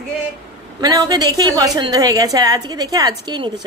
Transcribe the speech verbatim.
মানে ওকে দেখেই পছন্দ হয়ে গেছে আর আজকে দেখে আজকেই নিতে